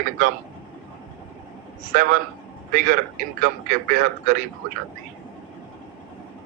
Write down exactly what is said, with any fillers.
Income seven figure income के बेहद करीब हो जाती है।